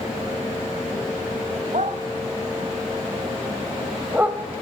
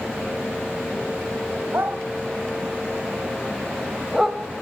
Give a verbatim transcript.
(no speech)